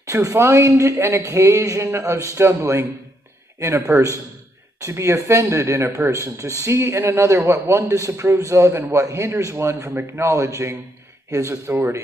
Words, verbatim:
To find an occasion of stumbling in a person, to be offended in a person, to see in another what one disapproves of and what hinders one from acknowledging his authority.